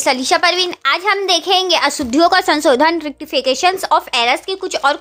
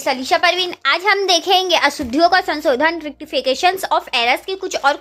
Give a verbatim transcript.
सलीशा परवीन। आज हम देखेंगे अशुद्धियों का संशोधन, रेक्टिफिकेशंस ऑफ एरर्स के कुछ और